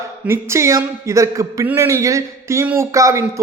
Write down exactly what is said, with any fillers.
நிச்சயம் இதற்கு பின்னணியில் திமுகவின்